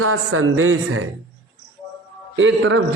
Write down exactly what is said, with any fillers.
का संदेश है। एक तरफ